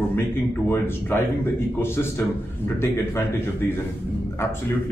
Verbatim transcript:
We're making towards driving the ecosystem to take advantage of these, and absolutely